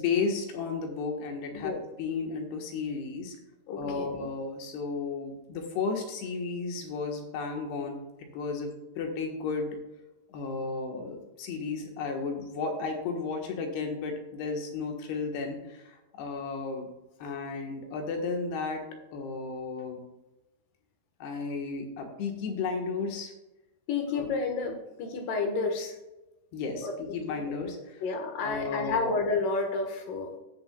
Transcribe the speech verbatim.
based on the book and it has Yes. been into series. Okay. Uh, so the first series was bang on. It was a pretty good uh, series. I would wa- I could watch it again, but there's no thrill then. Uh, and other than that, uh, I uh, Peaky Blinders. Peaky Uh, Blinder, Peaky Binders. yes, Or Peaky Peaky Blinders. Blinders. Yeah, I, I have Uh, heard a lot of. Uh,